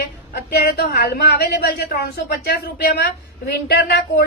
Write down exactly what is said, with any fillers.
અત્યારે તો હાલમાં અવેલેબલ છે ત્રણસો પચાસ રૂપિયામાં વિન્ટરના કોટ